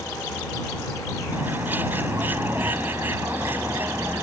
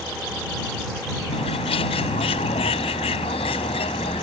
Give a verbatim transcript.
(no speech)